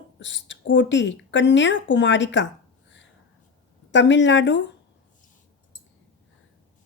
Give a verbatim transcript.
कोटि कन्या कुमारिका, तमिलनाडु